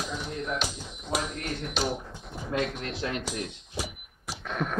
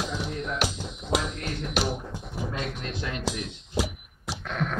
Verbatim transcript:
and see that quite easy to make these changes.